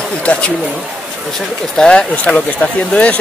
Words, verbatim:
Está chulo, ¿no? Eso es lo que está, está, lo que está haciendo es